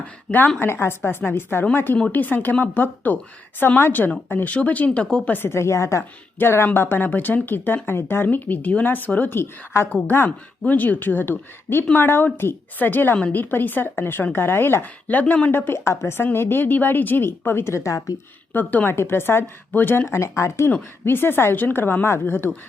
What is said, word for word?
ગામ અને આસપાસના વિસ્તારોમાંથી મોટી સંખ્યામાં ભક્તો, સમાજજનો અને શુભચિંતકો ઉપસ્થિત રહ્યા હતા. જલારામ બાપાના ભજન, કીર્તન અને ધાર્મિક વિધિઓના સ્વરોથી આખું ગામ ગુંજી ઉઠ્યું હતું. દીપમાળાઓથી સજેલા મંદિર પરિસર અને શણગારાયેલા લગ્ન મંડપે આ પ્રસંગને દેવ દિવાળી જેવી પવિત્રતા આપી. ભક્તો માટે પ્રસાદ, ભોજન અને આરતીનું વિશેષ આયોજન કરવામાં આવ્યું હતું.